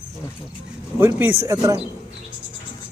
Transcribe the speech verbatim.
ഒരു പീസ് എത്ര?